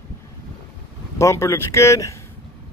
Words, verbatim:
Bumper looks good.